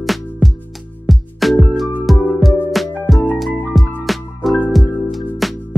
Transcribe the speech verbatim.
(no speech)